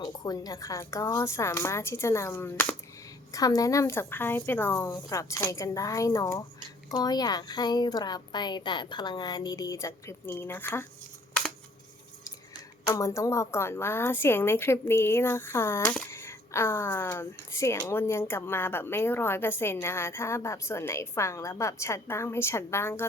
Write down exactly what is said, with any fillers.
ของคุณนะคะก็สามารถที่จะนำคำแนะนำจากไพ่ไปลองปรับใช้กันได้เนาะก็อยากให้รับไปแต่พลังงานดีๆจากคลิปนี้นะคะเอามันต้องบอกก่อนว่าเสียงในคลิปนี้นะคะเอ่อเสียงมันยังกลับมาแบบไม่ร้อยเปอร์เซ็นต์นะคะถ้าแบบส่วนไหนฟังแล้วแบบชัดบ้างไม่ชัดบ้างก็